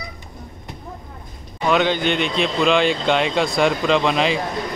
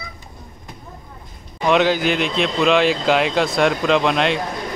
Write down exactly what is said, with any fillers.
और गाइस ये देखिए पूरा एक गाय का सर पूरा बना है।